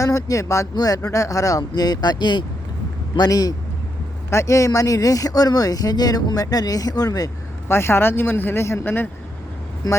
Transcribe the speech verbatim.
Hodně baguje to da haram je aje mani aje mani reh urbe hejer umet reh urbe pasharat ni man hele hentanen